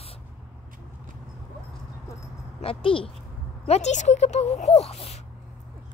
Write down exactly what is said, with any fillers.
Mati. Mati, skoon ka pa kukuh.